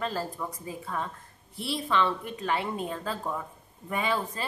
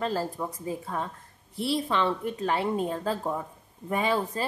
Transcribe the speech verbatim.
Lunch box देखा। He found it lying near the God, वह उसे